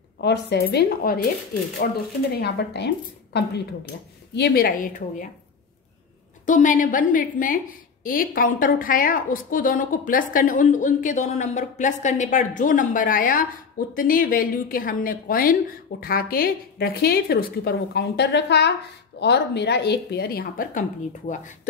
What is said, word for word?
और सेवन और एक एट, और दोस्तों मेरा यहाँ पर टाइम कंप्लीट हो गया, ये मेरा एट हो गया। तो मैंने वन मिनट में एक काउंटर उठाया, उसको दोनों को प्लस करने, उन उनके दोनों नंबर प्लस करने पर जो नंबर आया उतने वैल्यू के हमने कॉइन उठा के रखे, फिर उसके ऊपर वो काउंटर रखा और मेरा एक पेयर यहाँ पर कंप्लीट हुआ। तो